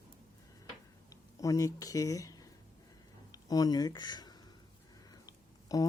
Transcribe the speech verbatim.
on iki, on üç, on